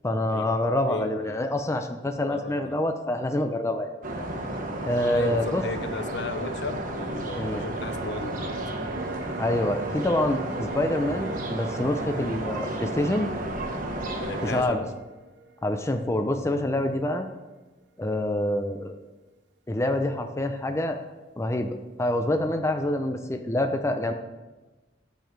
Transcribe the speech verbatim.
فانا اجربها غالبا يعني اصلا عشان بس انا اسمع دوت فلازم اجربها يعني. آه بص هي كده اسمها ويتشر. ايوه في طبعا سبايدر مان بس نسخه البلاي ستيشن مش عارف على البلاي ستيشن أربعة. بص يا باشا اللعبه دي بقى آه اللعبه دي حرفيا حاجه رهيبه. هو سبايدر مان انت عارف سبايدر مان بس اللعبه بتاعتها جامده